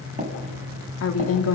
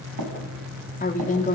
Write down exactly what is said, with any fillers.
Are we then going